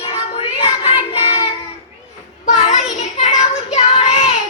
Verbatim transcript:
നീളമുള്ള കണ്ണ് വളകിലിക്കണ കുഞ്ഞോളെ